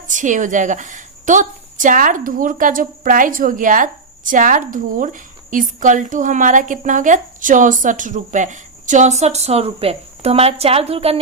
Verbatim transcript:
छः हो जाएगा। तो चार धूर का जो प्राइस हो गया, चार धूर इक्वल टू हमारा कितना हो गया, चौसठ रुपए, चौसठ सौ रुपए। तो हमारा चार धूर का